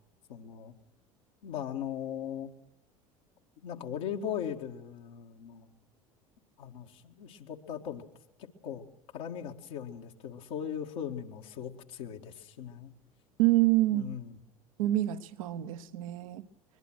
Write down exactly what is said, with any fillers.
その、まあ、あの、なんかオリーブオイルの、あの、し絞った後の結構辛みが強いんですけど、そういう風味もすごく強いですしね。うーん、うん。海が違うんですね。